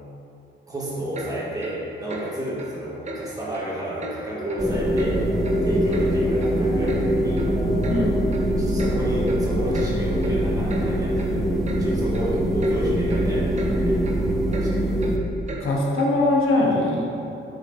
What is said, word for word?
コストを抑えて、なおかつそのカスタマーが払う価格を抑えて提供できるように考えるのに、うん、そこにそこの知識を入れるのがね、ちょっとそこを応用していくね。カスタマージャーニー